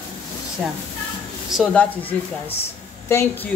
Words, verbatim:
Yeah. So that is it, guys. Thank you.